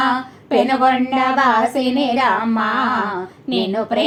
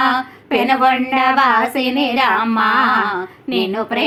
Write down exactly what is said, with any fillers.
పెనుగొండ వాసిని రామ్మ నిన్ను